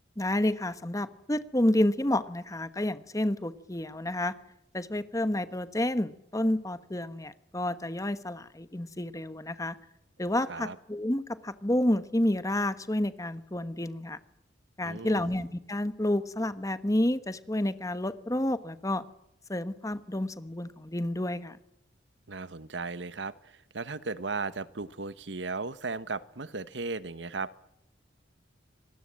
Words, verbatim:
ได้เลยค่ะสำหรับพืชคลุมดินที่เหมาะนะคะก็อย่างเช่นถั่วเขียวนะคะจะช่วยเพิ่มไนโตรเจนต้นปอเทืองเนี่ยก็จะย่อยสลายอินทรีย์เร็วนะคะหรือว่าผักครับคุ้มกับผักบุ้งที่มีรากช่วยในการพรวนดินค่ะการอืที่เราเนี่ยมมีการปลูกสลับแบบนี้จะช่วยในการลดโรคแล้วก็เสริมความอุดมสมบูรณ์ของดินด้วยค่ะ น่าสนใจเลยครับแล้วถ้าเกิดว่าจะปลูกถั่วเขียวแซมกับมะเขือเทศอย่างเงี้ยครับ